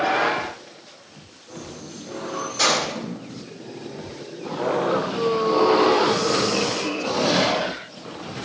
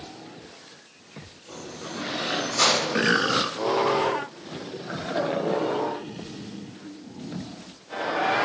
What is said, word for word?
(no speech)